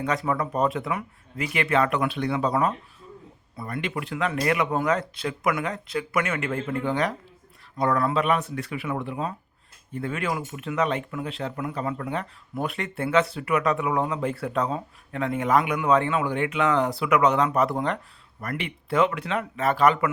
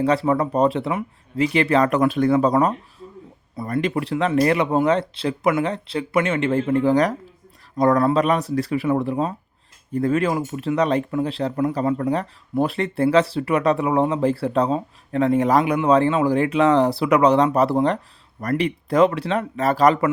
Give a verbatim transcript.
தென்காசி மாவட்டம் Pavachatram VKP auto consulting தான் பார்க்கணும். வண்டி பிடிச்சிருந்தா நேரில் போங்க, செக் பண்ணுங்கள், செக் பண்ணி வண்டி பை பண்ணிக்கோங்க. அவங்களோட நம்பர்லாம் டிஸ்கிரிப்ஷனில் கொடுத்துருக்கோம். இந்த வீடியோ உங்களுக்கு பிடிச்சிருந்தா லைக் பண்ணுங்கள், ஷேர் பண்ணுங்கள், கமெண்ட் பண்ணுங்கள். மோஸ்ட்லி தென்காசி சுற்று வட்டாரத்தில் உள்ளவங்க தான் பைக் செட் ஆகும். ஏன்னா நீங்கள் லாங்லேருந்து வாரீங்கன்னா உங்களுக்கு ரேட்லாம் சூட்டபிளாக தான் பார்த்துக்கோங்க. வண்டி தேவைப்படுச்சுன்னா கால் பண்ணு.